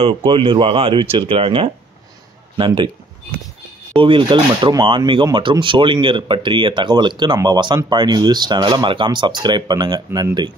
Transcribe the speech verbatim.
கோவில் நிர்வாகம் அறிவிச்சிருக்கிறாங்க. நன்றி. கோவில்கள் மற்றும் ஆன்மீகம் மற்றும் ஷோலிங்கர் பற்றிய தகவலுக்கு நம்ம வசந்த் பாய் நியூஸ் சேனலை மறக்காமல் சப்ஸ்கிரைப் பண்ணுங்கள். நன்றி.